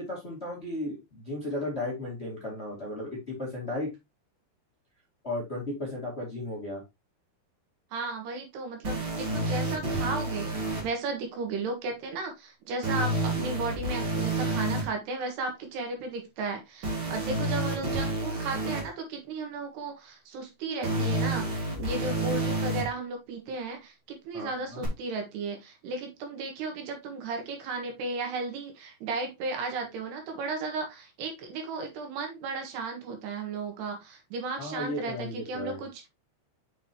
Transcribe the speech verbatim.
इतना सुनता हूँ कि जिम से ज़्यादा डाइट मेंटेन करना होता है, मतलब अस्सी परसेंट डाइट और बीस परसेंट आपका जिम हो गया। हाँ, वही तो मतलब एक तो जैसा खाओगे, वैसा दिखोगे। लोग कहते हैं ना, जैसा आप अपनी बॉडी में जैसा खाना खाते हैं, वैसा आपके चेहरे पे दिखता है। और देखो जब हम लोग जंक फूड खाते हैं ना, तो कितनी हम लोगों को सुस्ती रहती है ना। ये जो कोल्ड ड्रिंक वगैरह हम लोग पीते हैं, कितनी हाँ, ज्यादा हाँ। सुस्ती रहती है। लेकिन तुम देखे हो कि जब तुम घर के खाने पे या हेल्दी डाइट पे आ जाते हो ना, तो बड़ा ज्यादा एक देखो, एक तो मन बड़ा शांत होता है हम लोगों का, दिमाग हाँ, ये शांत तो रहता है, है, ये क्योंकि तो हम लोग है। कुछ